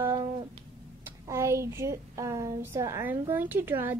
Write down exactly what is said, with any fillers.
Um, I drew, um, so I'm going to draw